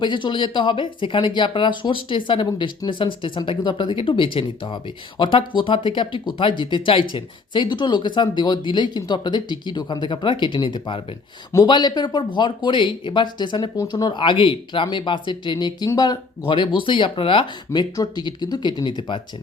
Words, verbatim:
পেজে চলে যেতে হবে। সেখানে গিয়ে আপনারা সোর্স স্টেশন এবং ডেস্টিনেশন স্টেশনটা কিন্তু আপনাদেরকে একটু বেছে নিতে হবে, অর্থাৎ কোথা থেকে আপনি কোথায় যেতে চাইছেন সেই দুটো লোকেশান দেওয়া দিলেই কিন্তু আপনাদের টিকিট ওখান থেকে আপনারা কেটে নিতে পারবেন। মোবাইল অ্যাপের উপর ভর করেই এবার স্টেশনে পৌঁছানোর আগেই ট্রামে, বাসে, ট্রেনে কিংবা ঘরে বসেই আপনারা মেট্রোর টিকিট কিন্তু কেটে নিতে পারছেন।